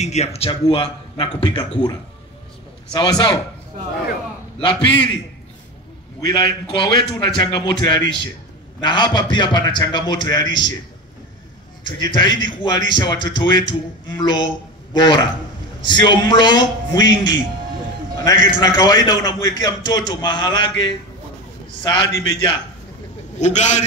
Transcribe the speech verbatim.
ya kuchagua na kupiga kura. Sawa sawa? Sawa. La pili, wilaya mkoa wetu una changamoto ya lishe, na hapa pia pana changamoto ya lishe. Tujitahidi kuwalisha watoto wetu mlo bora, sio mlo mwingi. Manake tuna kawaida unamwekea mtoto maharage sahani imejaa, ugali